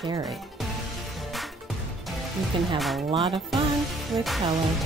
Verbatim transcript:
scary. You can have a lot of fun with color.